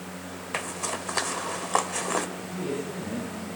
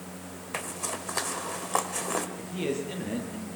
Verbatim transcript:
Yes, isn't it?